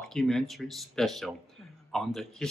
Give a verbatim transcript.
documentary special on the history